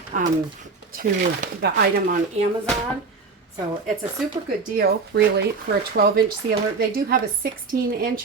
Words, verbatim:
um, to the item on Amazon. So it's a super good deal, really, for a twelve inch sealer. They do have a sixteen inch